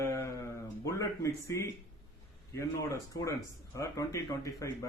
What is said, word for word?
bullet mixie என்னோட students அதாவது twenty twenty five